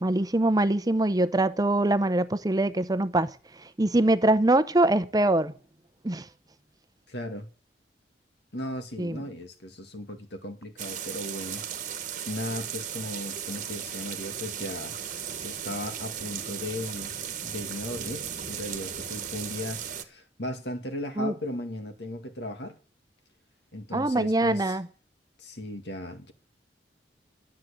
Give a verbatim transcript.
malísimo, malísimo y yo trato la manera posible de que eso no pase. Y si me trasnocho, es peor. Claro. No, sí, Sí. no, y es que eso es un poquito complicado, pero bueno. Nada, pues como, como te decía María, pues ya estaba a punto de, de irme a dormir. En realidad pues hoy fue un día bastante Mm. relajado, pero mañana tengo que trabajar. Ah, Entonces, pues mañana. sí, ya,